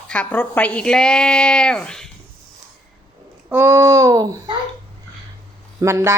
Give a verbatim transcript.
ขับรถไปอีกแล้วโอ้มันได้